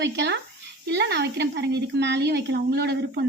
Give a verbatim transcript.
வைக்கலாம், இல்லை நான் வைக்கிறேன் பாருங்கள். இதுக்கு மேலேயும் வைக்கலாம், உங்களோட விருப்பம்.